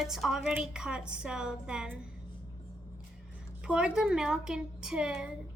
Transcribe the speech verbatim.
It's already cut, so then pour the milk into